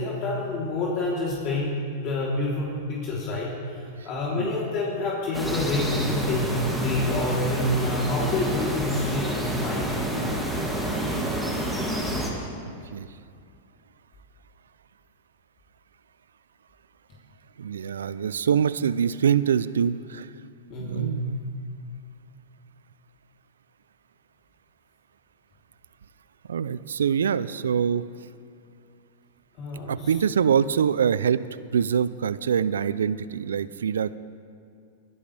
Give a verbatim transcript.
They have done more than just paint uh, beautiful pictures, right? Uh, many of them have changed the way people think, feel, or even uh, how they move through situations in life. Yeah, there's so much that these painters do. Mm-hmm. All right. So yeah. So uh, Uh, painters have also uh, helped preserve culture and identity, like Frida